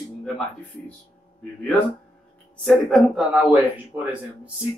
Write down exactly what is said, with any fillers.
segundo é mais difícil, beleza? Se ele perguntar na U E R J, por exemplo, se